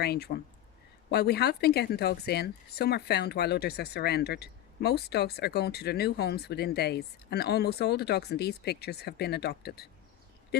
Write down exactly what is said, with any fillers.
strange one. While we have been getting dogs in, some are found while others are surrendered. Most dogs are going to their new homes within days, and almost all the dogs in these pictures have been adopted.